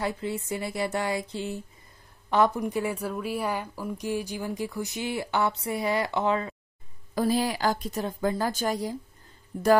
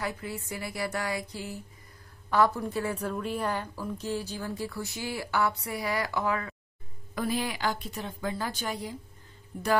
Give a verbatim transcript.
High priest ने कहता है कि आप उनके लिए ज़रूरी है, उनके जीवन की खुशी आपसे है और उन्हें आपकी तरफ बढ़ना चाहिए। द